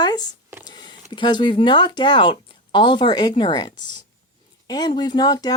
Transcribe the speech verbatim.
guys, because we've knocked out all of our ignorance, and we've knocked out